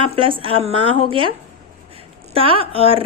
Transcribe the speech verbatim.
plus आ माँ हो गया, ता और